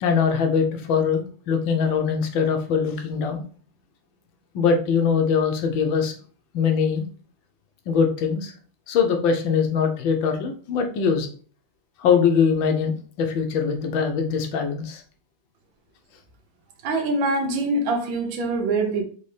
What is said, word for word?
and our habit for looking around instead of uh, looking down. But you know, they also give us many good things. So the question is not hate or love, but use. How do you imagine the future with the ba- with this balance? I imagine a future where people